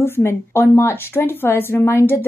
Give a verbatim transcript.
movement on March twenty-first reminded the